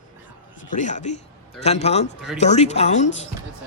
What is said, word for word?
It's pretty heavy. ten pounds? thirty pounds?